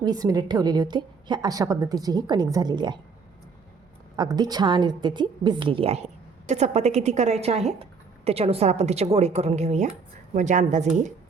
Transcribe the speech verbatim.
वीस मिनिट ठेवलेली होती. ह्या अशा पद्धतीची ही कणिक झालेली आहे. अगदी छान रीते ती भिजलेली आहे. त्या चपात्या किती करायच्या आहेत त्याच्यानुसार आपण तिचे गोळे करून घेऊया म्हणजे अंदाज येईल.